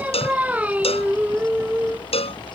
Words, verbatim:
(no speech)